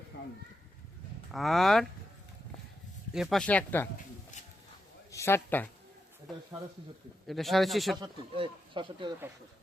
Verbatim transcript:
আর এ পাশে একটা ষাটটা, এটা সাড়ে ছেষট্টি, এটা সাড়ে ছেষট্টি,